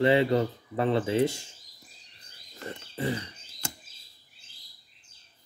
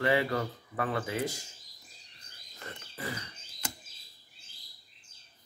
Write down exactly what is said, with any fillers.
flag of Bangladesh.